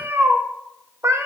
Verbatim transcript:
(no speech)